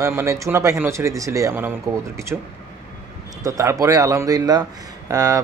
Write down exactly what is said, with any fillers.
মানে চুনা পায়খানাও ছেড়ে দিয়েছিল এমন এমন কবুতর কিছু। তো তারপরে আলহামদুলিল্লাহ